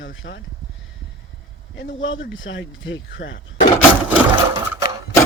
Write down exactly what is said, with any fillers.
other side. And the welder decided to take a crap.